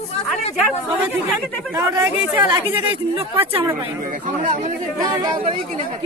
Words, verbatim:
একই জায়গায় লোক পাচ্ছে আমরা পাই